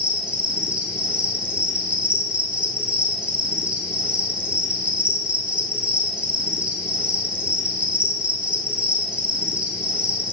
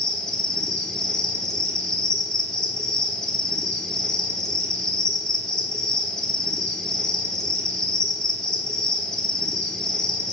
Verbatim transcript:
(no speech)